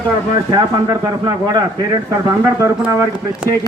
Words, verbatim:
తరఫున స్టాఫ్ అందరి తరఫున కూడా పేరెంట్స్ తరఫున అందరి తరఫున వారికి ప్రత్యేక